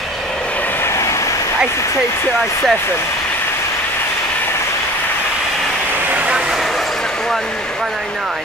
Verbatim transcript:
eighty-two two oh seven. one one oh nine.